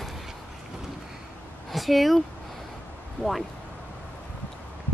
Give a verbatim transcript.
two, one.